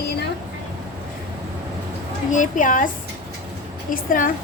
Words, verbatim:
ये ना ये प्याज इस तरह